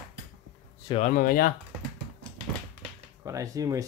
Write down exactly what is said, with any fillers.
sửa mọi người nhá. Con i xê mười